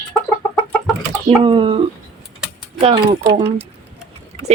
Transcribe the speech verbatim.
yung kangkong. Kasi